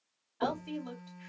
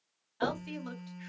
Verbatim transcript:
Elsie looked